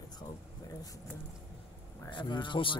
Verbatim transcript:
Ik hoop ergens. Maar er waren